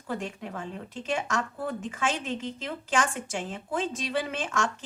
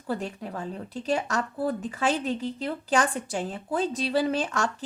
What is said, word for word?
को देखने वाले हो, ठीक है। आपको दिखाई देगी कि वो क्या सच्चाई है। कोई जीवन में आपकी